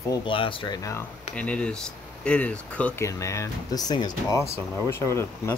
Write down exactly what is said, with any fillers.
full blast right now, and it is it is cooking, man. This thing is awesome. I wish I would have messed